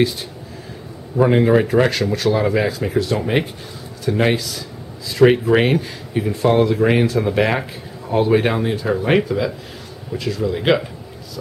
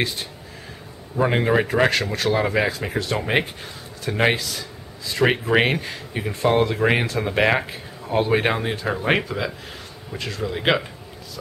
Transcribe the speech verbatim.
running in the right direction, which a lot of axe makers don't make. It's a nice straight grain. You can follow the grains on the back all the way down the entire length of it, which is really good.